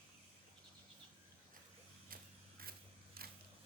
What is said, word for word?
(no speech)